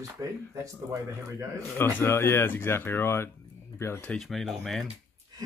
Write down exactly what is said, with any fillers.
That's the way the heli goes. Oh, so, yeah, that's exactly right. You'll be able to teach me, little man.